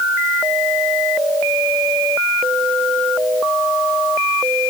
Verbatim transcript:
(no speech)